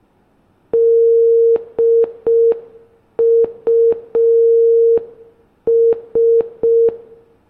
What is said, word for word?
(no speech)